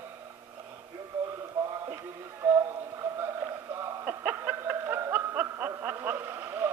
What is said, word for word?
He'll go to the box and get his ball and then come back and stop.